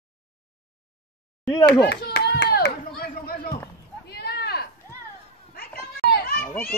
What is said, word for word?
第一来手。 好，我。